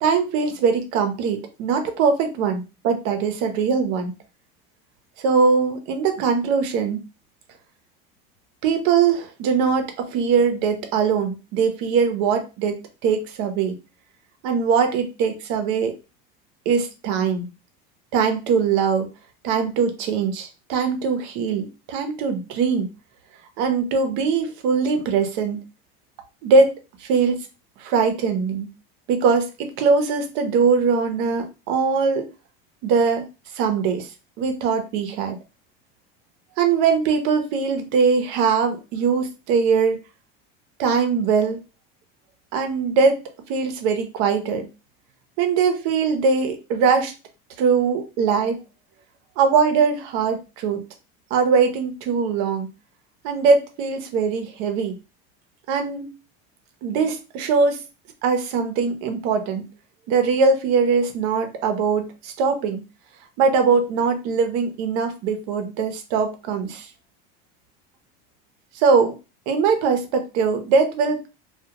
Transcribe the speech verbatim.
Time feels very complete, not a perfect one, but that is a real one. So, in the conclusion, people do not fear death alone, they fear what death takes away. And what it takes away is time. Time to love, time to change, time to heal, time to dream, and to be fully present. Death feels frightening because it closes the door on uh, all the some days we thought we had. And when people feel they have used their time well, and death feels very quieted. When they feel they rushed through life, avoided hard truth, or waiting too long, and death feels very heavy. And this shows us something important. The real fear is not about stopping, but about not living enough before the stop comes. So, in my perspective, death will